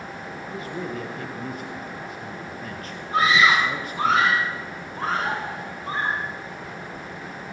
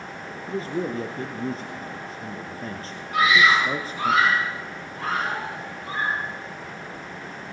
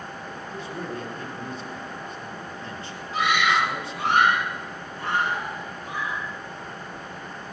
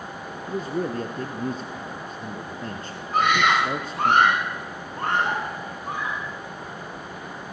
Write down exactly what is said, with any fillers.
It is really a big music hall, this kind of event. It starts